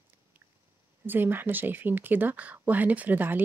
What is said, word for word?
زي ما احنا شايفين كده وهنفرد عليه